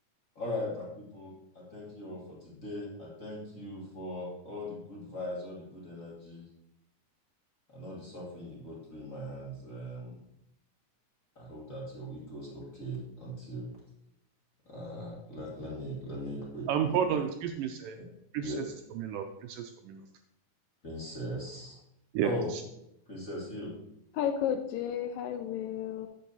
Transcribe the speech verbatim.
All right, my people, I thank you all for today. I thank you for all the good vibes, all the good energy, and all the suffering you go through in my hands. Um, I hope that your week goes okay until uh let, let me let me quickly. Um, hold on, excuse me, sir. Princess yes. is coming up. Princess is coming up. Princess. Yes. Oh, Princess, you. Hi, Coach J. Hi, Will.